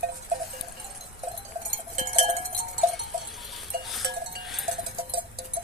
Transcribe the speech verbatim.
(no speech)